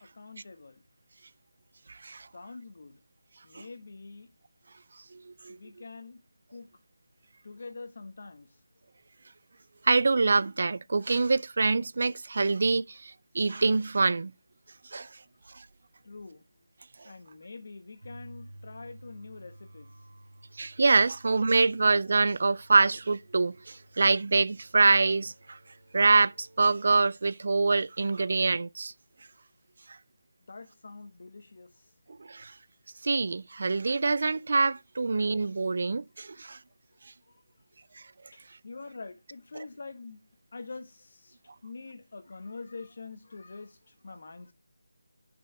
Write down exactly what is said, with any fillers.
accountable. Sounds good. Maybe we can cook together sometimes. I do love that. Cooking with friends makes healthy eating fun. True. And maybe we can try to new recipes. Yes, homemade version of fast food too, like baked fries, wraps, burgers with whole ingredients. That sounds delicious. See, healthy doesn't have to mean boring. You are right. It feels like I just need a conversations to rest my mind.